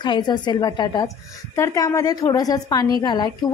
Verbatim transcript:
खायचं असेल बटाटाच तर त्यामध्ये थोडंसंच पाणी घाला किंवा